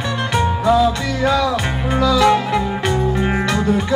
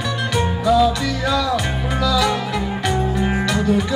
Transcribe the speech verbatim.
(no speech)